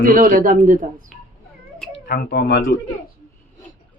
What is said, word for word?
นี่เราเลยดำเดือดทางต่อมาหลุด